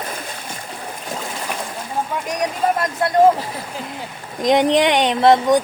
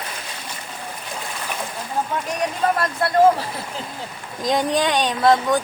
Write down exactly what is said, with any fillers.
Ganda ng parkingan, di ba? Mag sa loob. Yun nga eh, mabuti.